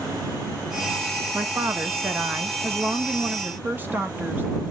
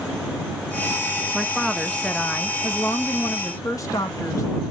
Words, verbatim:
My father, said I, has long been one of your first doctors.